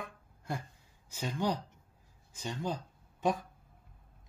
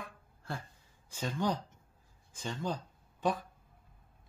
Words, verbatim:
Heh. Selma. Selma. Bak.